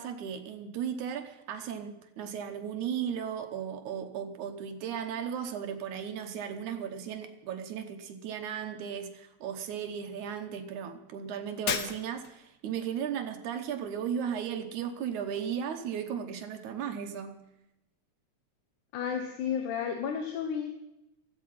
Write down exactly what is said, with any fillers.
que en Twitter hacen, no sé, algún hilo o, o, o, o tuitean algo sobre por ahí, no sé, algunas golosinas, golosinas que existían antes o series de antes, pero puntualmente golosinas, y me genera una nostalgia porque vos ibas ahí al kiosco y lo veías y hoy como que ya no está más eso. Ay, sí, real. Bueno, yo vi.